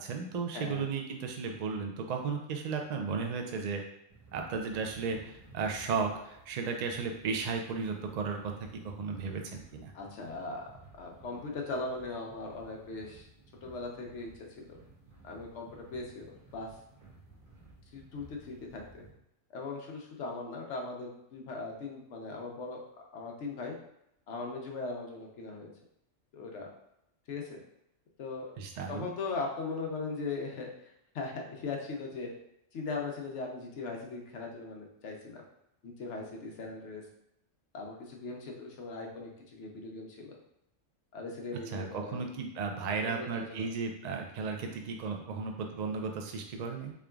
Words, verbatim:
আছেন তো সেগুলো হ্যাঁ। নিয়ে কিন্তু আসলে বললেন। তো কখনো কি আসলে আপনার মনে হয়েছে যে আপনার যেটা আসলে আ শখ সেটাকে আসলে পেশায় পরিণত করার কথা কি কখনো ভেবেছেন কিনা? আচ্ছা, আ আ কম্পিউটার চালানো নিয়ে আমার অনেক বেশ ছোটবেলা থেকে ইচ্ছা ছিল। আমি কম্পিউটার পেয়েছিও ক্লাস থ্রি টু তে থ্রি তে থাকতে। এবং শুধু, শুধু আমার না ওটা আমাদের দুই ভাই আ তিন মানে আমার বড় আ আমার তিন ভাই, আমার মেঝো ভাই আর আমার জন্য কিনা হয়েছে। তো ওটা, ঠিক আছে? তো বেশ দারুণ! তখন তো আপনি মনে করেন যে ইয়া ছিল যে চিন্তা-ভাবনা ছিল যে আমি জিটিএ ভাইস সিটি খেলার জন্য মানে চাইছিলাম। জিটিএ ভাইস সিটি, স্যান আন্দ্রেয়াস তারপর কিছু গেম ছিল ওই সময় আইকনিক কিছু গেম ভিডিও গেম ছিল। আর রেসিডেন্ট আচ্ছা, ইভিল মানে কখনো কি আ ভাইয়েরা আপনার এই যে আ খেলার ক্ষেত্রে কি ক কখনো প্রতিবন্ধকতা সৃষ্টি করেনি?